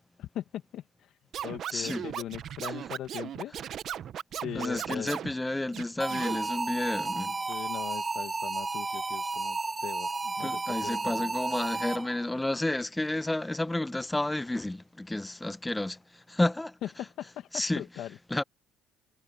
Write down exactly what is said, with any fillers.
Ok, de un extraño para siempre. Sí, pues es que el cepillo de dientes también es un video. Sí, no, está, está más sucio, sí, es como peor. Pues ahí se pasa como más gérmenes, o no sé, es que esa, esa pregunta estaba difícil, porque es asquerosa. Sí. Total. La